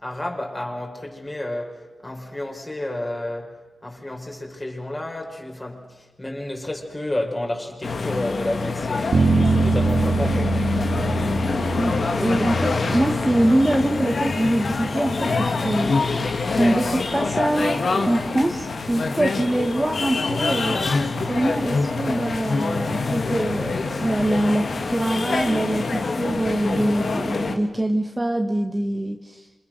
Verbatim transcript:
arabe a entre guillemets euh, influencé, euh, influencé cette région-là. Tu, enfin, même ne serait-ce que euh, dans l'architecture euh, de la ville, c'est totalement frappant. Oui, moi c'est l'une des raisons pour lesquelles je voulais visiter en fait, parce que je ne découvre pas ça en France. Du coup, je voulais voir un peu euh, comment est-ce que la, la, la culture arabe, la culture euh, des, des califats, des, des,